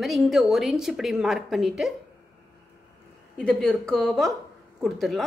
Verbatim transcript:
மாதிரி இங்கே ஒரு இன்ச் இப்படி மார்க் பண்ணிவிட்டு இது இப்படி ஒரு கர்வாக கொடுத்துடலாம்.